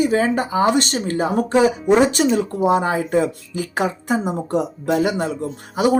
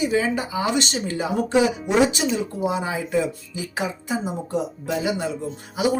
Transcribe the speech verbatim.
വേണ്ട ആവശ്യമില്ല. നമുക്ക് ഉറച്ചു നിൽക്കുവാനായിട്ട് ഈ കർത്തൻ നമുക്ക് ബലം നൽകും. അതുകൊണ്ട്